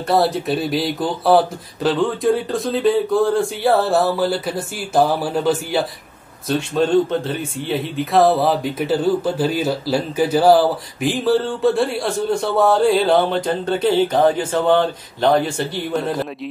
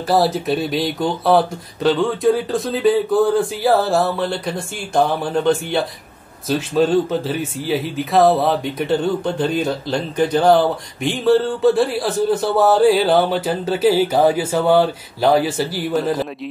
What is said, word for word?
काज करबेको आत प्रभु चरित्र सुनिबेको रसिया राम लखन सीता मन बसिया सूक्ष्म रूप धरि सियहि दिखावा बिकट रूप धरि लंक जरावा भीम रूप धरि असुर सवारे रामचंद्र के काज सवार लाय संजीवन